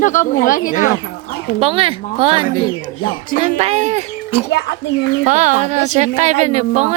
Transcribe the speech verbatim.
Cho con ngủ đây thế nào? Bóng à? Phơ à? Nên bay. Phơ sẽ cay bên được bóng.